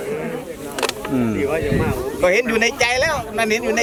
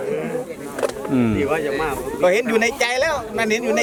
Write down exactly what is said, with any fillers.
อืมก็เห็นอยู่ในใจแล้วนั่นเห็นอยู่ใน